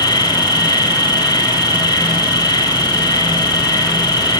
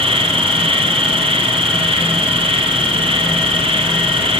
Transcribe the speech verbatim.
(no speech)